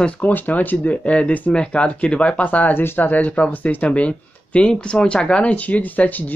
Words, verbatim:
constante de, é, desse mercado, que ele vai passar as estratégias para vocês também. Tem principalmente a garantia de sete dias.